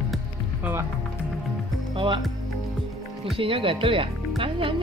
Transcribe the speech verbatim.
Bawa, bawa. Kursinya gatel ya?